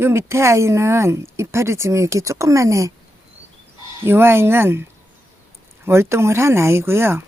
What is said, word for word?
요 밑에 아이는 이파리 지금 이렇게 조그만해. 이 아이는 월동을 한 아이고요.